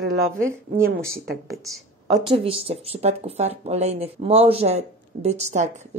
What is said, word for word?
akrylowych nie musi tak być. Oczywiście w przypadku farb olejnych może być tak,